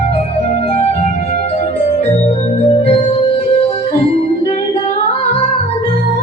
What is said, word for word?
(no speech)